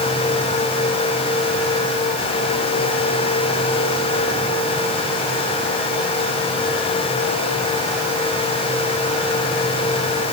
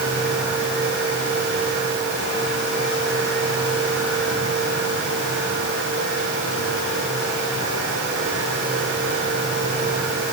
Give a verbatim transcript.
(no speech)